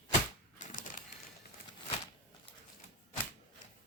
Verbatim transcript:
(no speech)